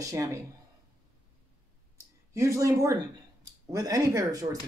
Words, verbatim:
chamois. Hugely important with any pair of shorts.